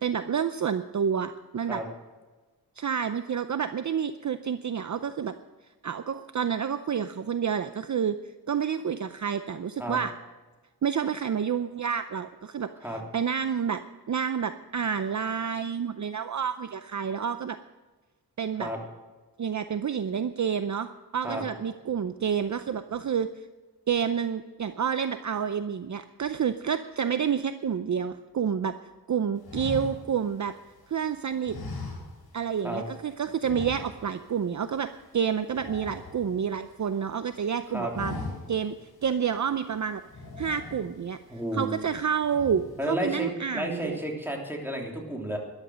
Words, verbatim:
เป็นแบบเรื่องส่วนตัวมันแบบครับใช่บางทีเราก็แบบไม่ได้มีคือจริงๆอ่ะอ้อก็คือแบบอ่ะอ้อก็ตอนนั้นอ้อก็คุยกับเขาคนเดียวแหละก็คือก็ไม่ได้คุยกับใครแต่รู้สึกว่าครับไม่ชอบให้ใครมายุ่งยากเราก็คือแบบครับไปนั่งแบบนั่งแบบอ่านไลน์หมดเลยแล้วอ้อคุยกับใครแล้วอ้อก็แบบเป็นแบบครับยังไงเป็นผู้หญิงเล่นเกมเนาะอ้อก็จะแบบมีครับกลุ่มเกมก็คือแบบก็คือ เกมหนึ่งอย่างอ้อเล่นแบบ อาร์ โอ เอ็ม ออย่างเงี้ยก็คือก็จะไม่ได้มีแค่กลุ่มเดียวกลุ่มแบบกลุ่มกิลด์กลุ่มแบบเพื่อนสนิทอะไรอคย่างเงี้ยก็คือรับก็คือจะมีแยกออกหลายกลุ่มเนี่ยอ้อก็แบบเกมมันก็แบบมีหลายกลุ่มมีหลายคนเนาะอ้อก็จะแยกกลุ่มออกมาแบบเกมเกมเดียวอ้อมีประมาณแบบห้ากลุ่มเนี้ยโอ้โหเขาก็จะเข้าแล้วเข้าไปไล่เช็คนั่งอ่าน ไล่เช็คเช็คแชทเช็คอะไรอย่างงี้ทุกกลุ่มเลย